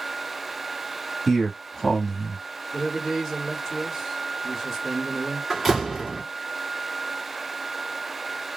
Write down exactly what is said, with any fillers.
Here, call me. Whatever days are left to us, we shall spend in the way.